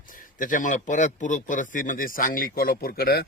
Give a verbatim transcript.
त्याच्यामुळे परत पूर परिस्थितीमध्ये सांगली कोल्हापूरकडे